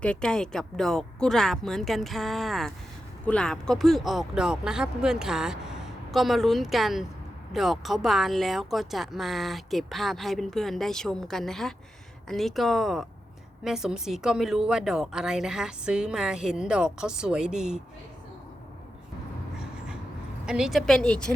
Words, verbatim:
ใกล้ๆกับดอกกุหลาบเหมือนกันค่ะกุหลาบก็เพิ่งออกดอกนะคะเพื่อนๆค่ะก็มาลุ้นกันดอกเขาบานแล้วก็จะมาเก็บภาพให้เพื่อนๆได้ชมกันนะคะอันนี้ก็แม่สมศรีก็ไม่รู้ว่าดอกอะไรนะคะซื้อมาเห็นดอกเขาสวยดีอันนี้จะเป็นอีก